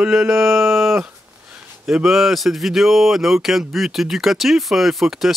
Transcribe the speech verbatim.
Oh là là. Eh ben cette vidéo n'a aucun but éducatif, il faut que tu